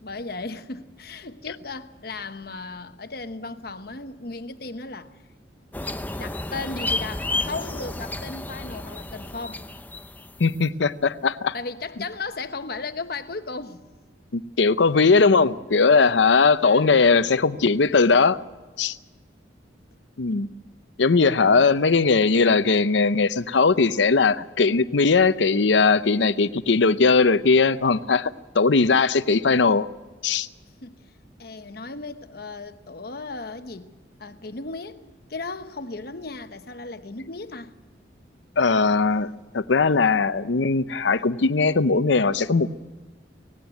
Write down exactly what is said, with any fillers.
Bởi vậy trước ờ, làm ờ, ở trên văn phòng á, nguyên cái team đó là đặt tên gì thì đặt, không được đặt tên file nào là confirm. Tại vì chắc chắn nó sẽ không phải là cái file cuối cùng. Kiểu có vía đúng không, kiểu là hả tổ nghề là sẽ không chịu cái từ đó. Ừ. Giống như hả mấy cái nghề như là nghề nghề, nghề sân khấu thì sẽ là kỵ nước mía, kỵ à, kỵ này kỵ kỵ đồ chơi rồi kia, còn hả, tổ design sẽ kỵ final. Ê, nói với tổ, ờ, tổ ờ, gì à, kỳ nước mía, cái đó không hiểu lắm nha, tại sao lại là kỳ nước mía ta? Ờ, thật ra là ừ, Hải cũng chỉ nghe có mỗi nghề họ sẽ có một